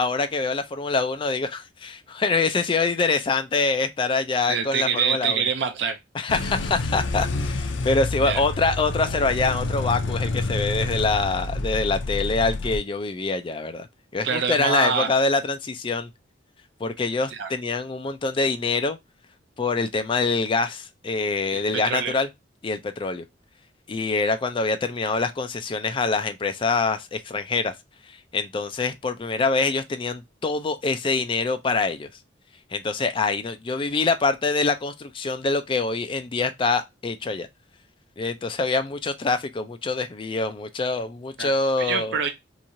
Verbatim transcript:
ahora que veo la Fórmula Uno digo, bueno, hubiese sido interesante estar allá Te con la quiere, Fórmula te quiere Uno. matar. Pero sí, bueno, Ya. otra, otro Azerbaiyán, otro Bakú es el que se ve desde la, desde la tele al que yo vivía allá, ¿verdad? Yo Claro, justo es era en la época más. de la transición, porque ellos Ya, tenían un montón de dinero por el tema del gas, eh, del gas petróleo. natural y el petróleo. Y era cuando había terminado las concesiones a las empresas extranjeras. Entonces, por primera vez ellos tenían todo ese dinero para ellos. Entonces, ahí no- yo viví la parte de la construcción de lo que hoy en día está hecho allá. Entonces había mucho tráfico, mucho desvío, mucho, Claro. Ellos, mucho... pero